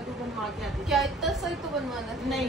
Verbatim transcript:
तू बनवा के आती। क्या इतना सही तो बनवाना? नहीं